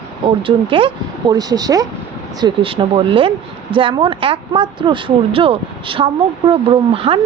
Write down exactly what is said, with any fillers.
অর্জুনকে পরিশেষে শ্রীকৃষ্ণ বললেন, যেমন একমাত্র সূর্য সমগ্র ব্রহ্মাণ্ড